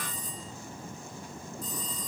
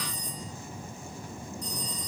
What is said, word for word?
(no speech)